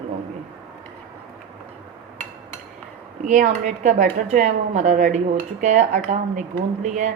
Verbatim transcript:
लूँगी। ये ऑमलेट का बैटर जो है वो हमारा रेडी हो चुका है। आटा हमने गूंद लिया है।